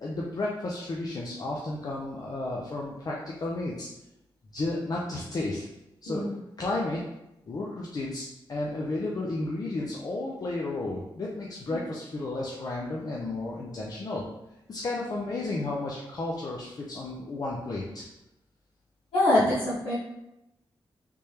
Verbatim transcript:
The breakfast traditions often come uh, from practical needs, ju- not just taste. So Mm. climate, work routines, and available ingredients all play a role. That makes breakfast feel less random and more intentional. It's kind of amazing how much culture fits on one plate. Yeah, that's a fair